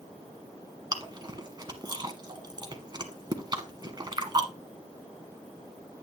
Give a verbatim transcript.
(no speech)